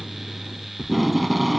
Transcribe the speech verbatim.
(no speech)